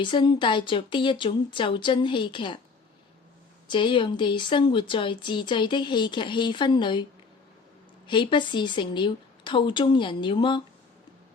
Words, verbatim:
隨身帶着的一種袖珍戲劇，這樣地生活在自製的戲劇氣氛裏，豈不是成了套中人了麼？